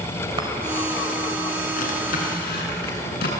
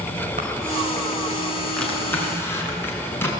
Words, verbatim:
(no speech)